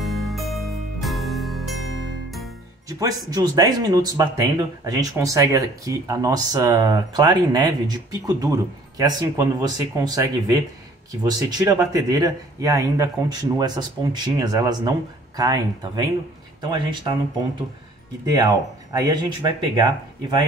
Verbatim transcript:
Depois de uns dez minutos batendo, a gente consegue aqui a nossa clara em neve de pico duro, que é assim quando você consegue ver que você tira a batedeira e ainda continua essas pontinhas, elas não caem, tá vendo? Então a gente está no ponto ideal. Aí a gente vai pegar e vai